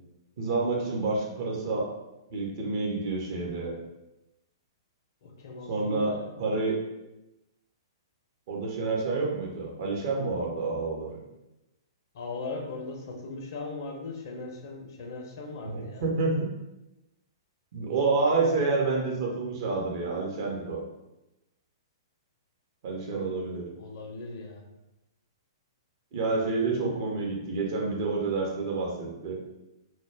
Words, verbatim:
Hız almak için başlık parası biriktirmeye gidiyor şehre. O Kemal Sonra Sunal. parayı orada Şener Şen yok muydu? Alişen mi vardı ağ olarak? A olarak orada Satılmış Ağam vardı. Şener Şen, Şener Şen vardı ya. O ağ ise eğer bence satılmış ağdır ya. Alişen'dir o. Alişen olabilir. Olabilir ya. Ya şeyde çok komik gitti. Geçen bir de hoca derste de bahsetti.